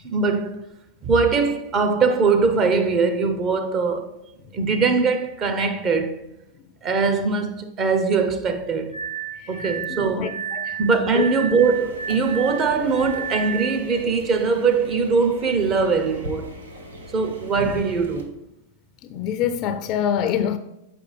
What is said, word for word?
But what if after four to five years you both uh, didn't get connected as much as you expected? Okay, Oh my so but God. and you both you both are not angry with each other, but you don't feel love anymore. So what will you do? This is such a, you know,